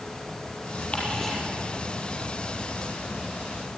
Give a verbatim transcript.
(no speech)